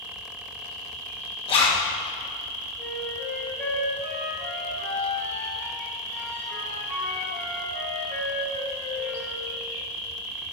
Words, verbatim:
(no speech)